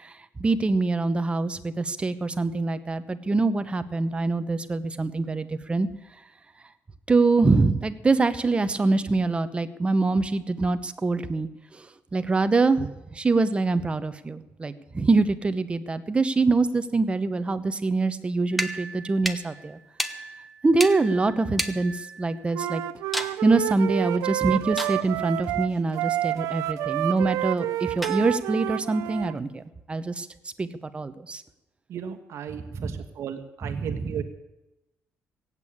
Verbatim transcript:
beating me around the house with a stick or something like that. But you know what happened? I know this will be something very different. To like this actually astonished me a lot. Like my mom, she did not scold me. Like rather, she was like, "I'm proud of you. Like you literally did that," because she knows this thing very well. How the seniors they usually treat the juniors out there. And there are a lot of incidents like this. Like, you know, someday I would just make you sit in front of me and I'll just tell you everything. No matter if your ears bleed or something, I don't care. I'll just speak about all those. You know, I first of all, I inherit.